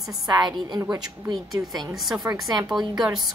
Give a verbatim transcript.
society in which we do things. So for example, you go to